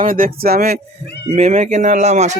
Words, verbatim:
আমি দেখছি আমি মেমে কিনে আনলাম আশি